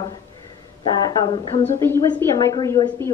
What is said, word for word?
that um, comes with a U S B, a micro U S B